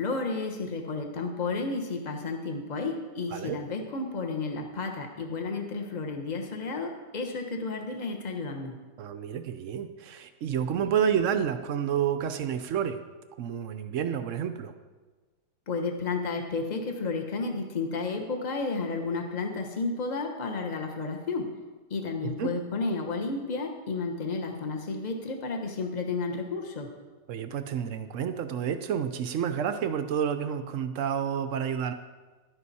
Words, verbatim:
flores, si recolectan polen y si pasan tiempo ahí. Y vale. si las ves con polen en las patas y vuelan entre flores en días soleados, eso es que tu jardín les está ayudando. Ah, mira qué bien. ¿Y yo cómo puedo ayudarlas cuando casi no hay flores? Como en invierno, por ejemplo. Puedes plantar especies que florezcan en distintas épocas y dejar algunas plantas sin podar para alargar la floración. Y también uh-huh. puedes poner agua limpia y mantener la zona silvestre para que siempre tengan recursos. Oye, pues tendré en cuenta todo esto. Muchísimas gracias por todo lo que hemos contado para ayudar.